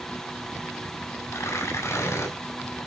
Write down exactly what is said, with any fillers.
(no speech)